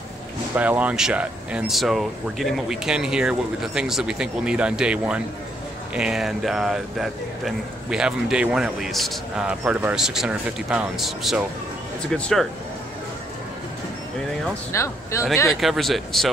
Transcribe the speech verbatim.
by a long shot. And so we're getting what we can here, what, the things that we think we'll need on day one, and uh, that then we have them day one at least, uh, part of our six hundred fifty pounds. So it's a good start. Anything else? No, feeling good. I think that covers it. So.